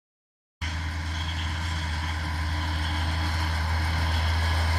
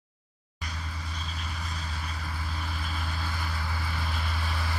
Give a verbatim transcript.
(no speech)